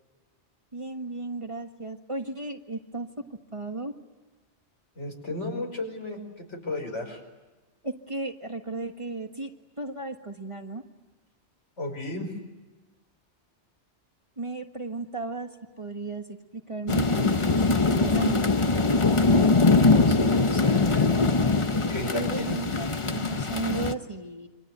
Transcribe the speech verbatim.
Bien, bien, gracias. Oye, ¿estás ocupado? Este, no mucho, dime, ¿qué te puedo ayudar? Es que recordé que sí, tú sabes cocinar, ¿no? Ok, Me preguntaba si podrías explicarme cómo se hace una lasaña. ok, ¿a quién? Son dos y